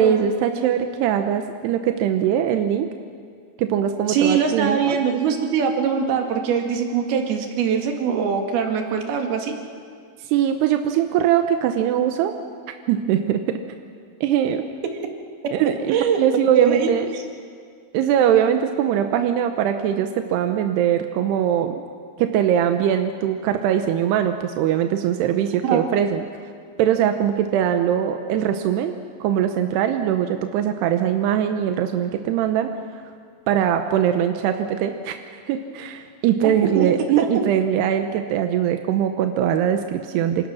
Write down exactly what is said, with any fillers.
Eso está chévere que hagas en lo que te envié, el link, que pongas como Sí, lo toda tu estaba info. viendo. Justo te iba a preguntar porque dice como que hay que inscribirse, como crear una cuenta o algo así. Sí, pues yo puse un correo que casi no uso. Eh, eh, porque sí, Ok. obviamente, o sea, obviamente es como una página para que ellos te puedan vender como que te lean bien tu carta de diseño humano, pues obviamente es un servicio que Ajá. ofrecen, pero o sea, como que te dan lo, el resumen, como lo central, y luego ya tú puedes sacar esa imagen y el resumen que te mandan para ponerlo en ChatGPT y pedirle, y pedirle a él que te ayude como con toda la descripción de